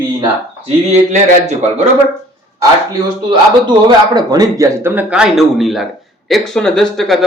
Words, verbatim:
જીવીના જીવી એટલે રાજ્યપાલ બરોબર આટલી વસ્તુ આ બધું હવે આપણે ભણી જ ગયા છે તમને કાંઈ નવું નહીં લાગે એકસો ને દસ ટકા